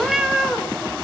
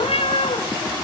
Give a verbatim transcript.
(no speech)